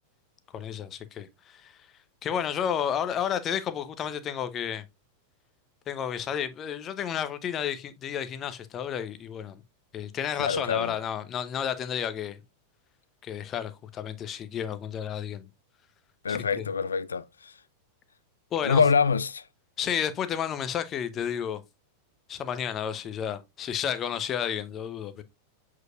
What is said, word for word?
con ella, así que... Que bueno, yo ahora, ahora te dejo porque justamente tengo que, tengo que salir. Eh, Yo tengo una rutina de, gi- de ir al gimnasio hasta ahora y, y bueno, eh, tenés Dale, razón, la dale. verdad, no, no, no la tendría que, que dejar justamente si quiero encontrar a alguien. Así Perfecto, que, perfecto. bueno, Luego hablamos. sí, después te mando un mensaje y te digo, ya mañana, a ver si ya, si ya conocí a alguien, lo dudo, pero...